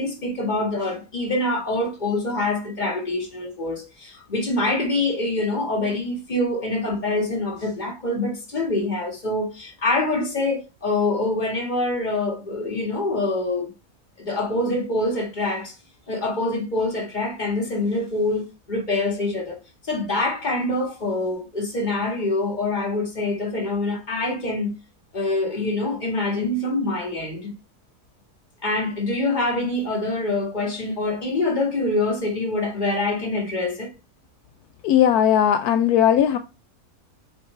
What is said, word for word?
we speak about the earth, even our earth also has the gravitational force, which might be, you know, a very few in a comparison of the black hole, but still we have. So I would say, uh, uh, whenever, uh, you know, uh, the opposite poles attracts, uh, opposite poles attract and the similar pole repels each other. So that kind of uh, scenario, or I would say the phenomena, I can, uh, you know, imagine from my end. And do you have any other uh, question or any other curiosity what, where I can address it? Yeah, yeah, I'm really happy